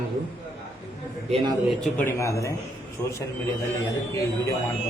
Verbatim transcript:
ಏನಾದರೂ ಹೆಚ್ಚು ಕಡಿಮೆ ಆದರೆ ಸೋಷಿಯಲ್ ಮೀಡಿಯಾದಲ್ಲಿ ಅದಕ್ಕೆ ವಿಡಿಯೋ ಮಾಡ್ತಾರೆ.